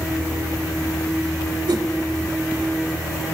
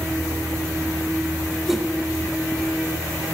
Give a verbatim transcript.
(no speech)